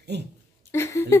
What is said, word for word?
Eh,